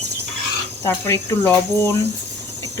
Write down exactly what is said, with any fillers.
তারপরে একটু লবণ, একটু